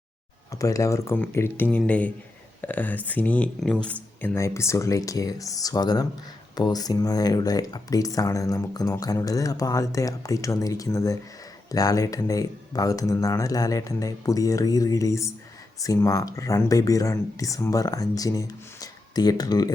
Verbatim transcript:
അപ്പോൾ എല്ലാവർക്കും എഡിറ്റിങ്ങിൻ്റെ സിനി ന്യൂസ് എന്ന എപ്പിസോഡിലേക്ക് സ്വാഗതം. അപ്പോൾ സിനിമയുടെ അപ്ഡേറ്റ്സ് ആണ് നമുക്ക് നോക്കാനുള്ളത്. അപ്പോൾ ആദ്യത്തെ അപ്ഡേറ്റ് വന്നിരിക്കുന്നത് ലാലേട്ടൻ്റെ ഭാഗത്തു നിന്നാണ്. ലാലേട്ടൻ്റെ പുതിയ re release cinema run baby run December അഞ്ചിന് തിയേറ്ററിൽ